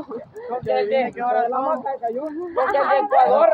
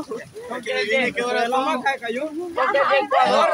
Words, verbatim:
Que adivine qué hora somos.